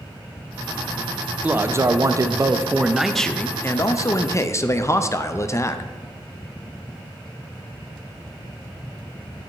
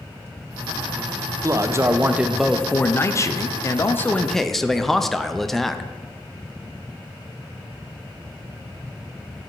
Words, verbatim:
Slugs are wanted both for night shooting and also in case of a hostile attack.